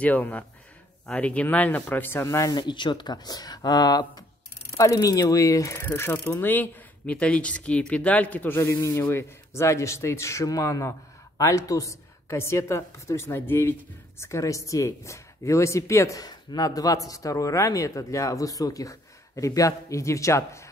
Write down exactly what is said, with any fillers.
сделано оригинально, профессионально и четко. А, алюминиевые шатуны, металлические педальки, тоже алюминиевые. Сзади стоит Shimano Altus, кассета, повторюсь, на девять скоростей. Велосипед на двадцать второй раме, это для высоких ребят и девчат.